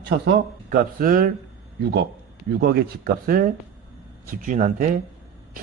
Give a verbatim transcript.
쳐서 집값을 육억, 육억의 집값을 집주인한테